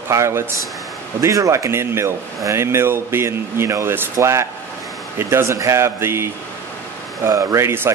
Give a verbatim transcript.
pilots. Well, these are like an end mill. An end mill being, you know, this flat. It doesn't have the uh, radius like